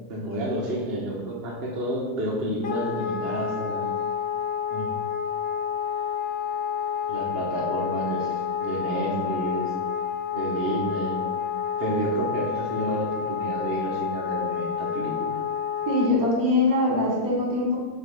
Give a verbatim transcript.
Pues muy a los cines, yo pues, más que todo veo películas desde mi casa, en las plataformas de, de Netflix, de Disney, pero yo creo que ahorita sí le va a dar la oportunidad de ir al cine a verme esta película. Sí, yo también, la verdad, sí tengo tiempo